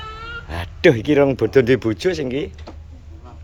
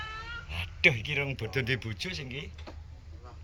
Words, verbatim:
Aduh iki rong bodo duwe bojo sing iki.